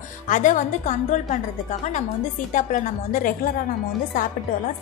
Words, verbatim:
அதை வந்து கண்ட்ரோல் பண்ணுறதுக்காக நம்ம வந்து சீத்தாப்பழம் நம்ம வந்து ரெகுலராக நம்ம வந்து சாப்பிட்டு வரலாம்.